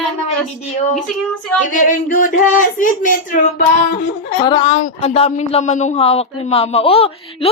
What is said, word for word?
lang naman yung video. Gisingin mo si Ogie. Iwearing good ha, sweet Metro Bang. Parang ang daming laman ng hawak ni Mama. Oh,